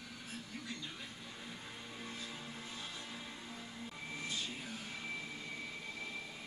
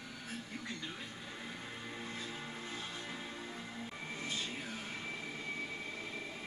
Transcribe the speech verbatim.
You can do it. She, uh,